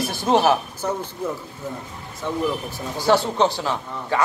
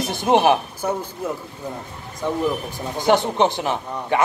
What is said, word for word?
سسروها سو سو سو كوكسنا ساسو كوكسنا